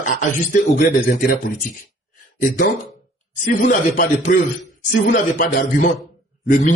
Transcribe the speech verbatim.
à ajuster au gré des intérêts politiques. Et donc, si vous n'avez pas de preuves, si vous n'avez pas d'arguments, le